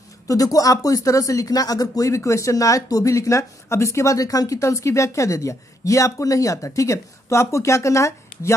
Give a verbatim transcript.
तो देखो आपको इस तरह से लिखना, अगर कोई भी क्वेश्चन ना आए तो भी लिखना है। अब इसके बाद रेखांकित अंश की व्याख्या दे दिया, ये आपको नहीं आता, ठीक है। तो आपको क्या करना है,